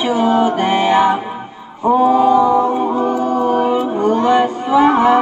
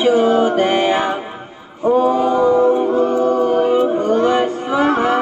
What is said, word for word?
चोदयामि। ॐ भूर्भुवः स्वः